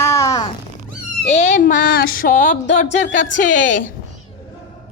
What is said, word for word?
এ মা, সব দরজার কাছে।